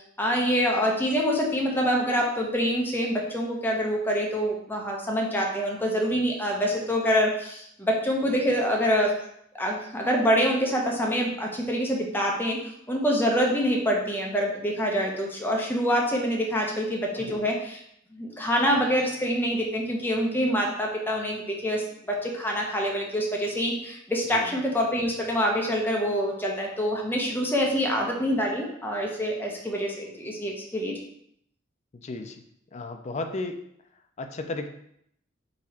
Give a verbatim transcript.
हाँ, ये अ, चीज़ें हो सकती हैं मतलब अगर आप प्रेम से बच्चों को क्या अगर वो करें तो हाँ, समझ जाते हैं। उनको ज़रूरी नहीं अ, वैसे तो अगर बच्चों को देखिए अगर अ, अगर बड़े उनके साथ समय अच्छी तरीके से बिताते हैं, उनको ज़रूरत भी नहीं पड़ती है अगर देखा जाए तो। श और शुरुआत से मैंने देखा है आजकल के बच्चे जो हैं, खाना बगैर स्क्रीन नहीं देखते हैं क्योंकि उनके माता-पिता उन्हें देखिए उस बच्चे खाना खा ले बोले कि उस वज़ह से ही डिस्ट्रैक्शन के तौर पे यूज़ करते हैं, वो आगे चलकर वो चलता है। तो हमने शुरू से ऐसी आदत नहीं डाली और इससे इसकी वज़ह से इसी इसके लिए। जी, जी। अ, बहुत ही अच्छे तरीके